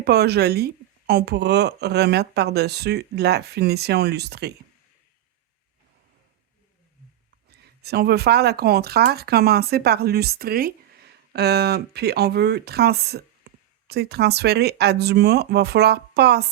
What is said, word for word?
pas joli, on pourra remettre par-dessus de la finition lustrée. Si on veut faire le contraire, commencer par lustrer, euh, puis on veut trans, transférer à du mat, il va falloir passer